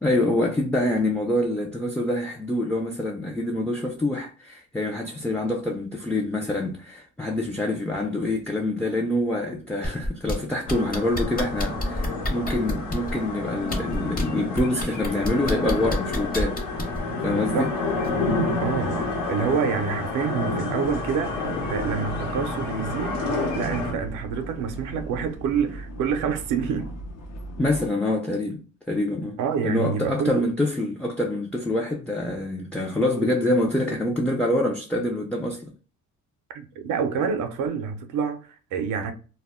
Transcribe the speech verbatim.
ايوه، هو اكيد بقى يعني موضوع التكاثر ده هيحدوه، اللي هو مثلا اكيد الموضوع مش مفتوح. يعني ما حدش مثلا يبقى عنده اكتر من طفلين مثلا، ما حدش مش عارف يبقى عنده ايه الكلام ده، لانه هو انت انت لو فتحته، ما احنا برضه كده احنا ممكن ممكن نبقى البروجرس اللي احنا بنعمله هيبقى لورا مش لقدام. فاهم قصدي؟ بالظبط. اه اللي هو يعني حرفيا من في الاول كده، آه، لما التكاثر يزيد، لا انت انت حضرتك مسموح لك واحد كل كل خمس سنين. مثلا اه تقريبا تقريبا اه اه لانه يعني يبقى اكتر اكتر من كل طفل اكتر من طفل واحد ده انت خلاص بجد زي ما قلت لك احنا ممكن نرجع لورا مش هتقدم لقدام اصلا. لا، وكمان الاطفال اللي هتطلع، آه، يعني